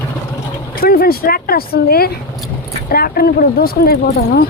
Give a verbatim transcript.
చూడండి friends, tractor వస్తుంది. ట్రాక్టర్ని ఇప్పుడు దూసుకుని వెళ్ళిపోతాను.